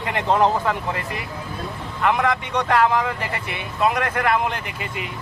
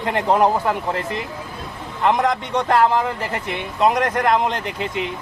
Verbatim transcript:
এখানে গণ অবস্থান করেছি। আমরা বিগত আমলে দেখেছি, কংগ্রেসের আমলে দেখেছি